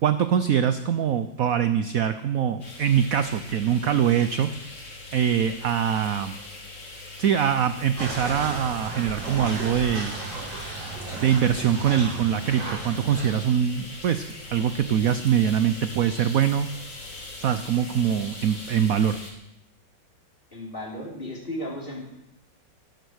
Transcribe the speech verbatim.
¿cuánto consideras como para iniciar, como en mi caso, que nunca lo he hecho, eh, a, sí, a, a empezar a, a generar como algo de, de inversión con, el, con la cripto? ¿Cuánto consideras un, pues, algo que tú digas medianamente puede ser bueno? ¿Sabes? Como, como en, en valor. En valor, y es que digamos, en,